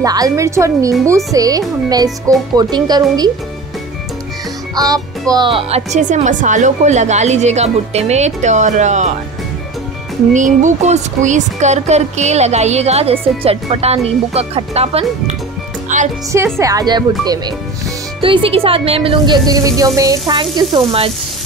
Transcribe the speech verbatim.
लाल मिर्च और नींबू से मैं इसको कोटिंग करूँगी। आप अच्छे से मसालों को लगा लीजिएगा भुट्टे में और नींबू को स्क्वीज़ कर कर के लगाइएगा, जैसे चटपटा नींबू का खट्टापन अच्छे से आ जाए भुट्टे में। तो इसी के साथ मैं मिलूँगी अगली वीडियो में। Thank you so much.